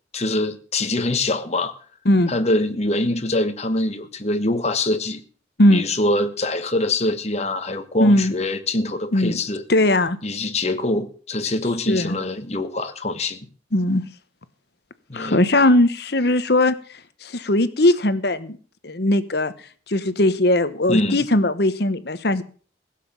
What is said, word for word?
就是体积很小嘛，嗯，它的原因就在于他们有这个优化设计，嗯，比如说载荷的设计啊，还有光学、嗯、镜头的配置，嗯、对呀、啊，以及结构这些都进行了优化创新。嗯，好像是不是说是属于低成本那个，就是这些我低成本卫星里面算是